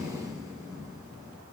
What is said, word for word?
(no speech)